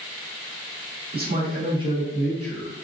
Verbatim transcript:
Is my energetic nature.